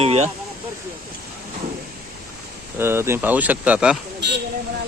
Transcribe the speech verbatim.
तुम्ही पाहू शकता आता